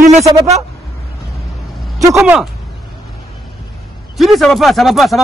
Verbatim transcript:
Tu ne le savais pas? Tu comment? Tu dis ça va pas, ça va pas, ça va pas.